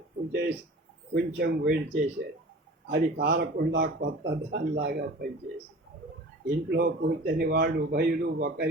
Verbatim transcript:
చేసి కొంచెం వేడి చేసేది, అది కారకుండా కొత్త దానిలాగా పనిచేసి ఇంట్లో కూర్చొని వాళ్ళు ఉభయులు ఒకరి